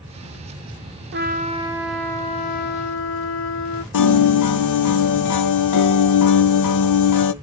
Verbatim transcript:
(no speech)